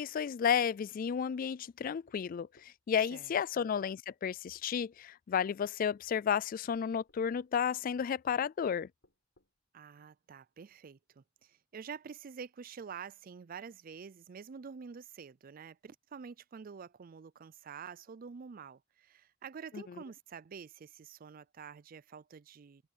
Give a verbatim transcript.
refeições leves e um ambiente tranquilo. E aí, se a Certo. sonolência persistir, vale você observar se o sono noturno está sendo reparador. Ah, tá, perfeito. Eu já precisei cochilar assim várias vezes, mesmo dormindo cedo, né? Principalmente quando eu acumulo cansaço ou durmo mal. Agora, tem Uhum. como saber se esse sono à tarde é falta de